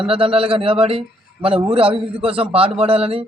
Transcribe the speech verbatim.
దండదండలుగా నిలబడి మన ఊరి అభివృద్ధి కోసం పాటుపడాలని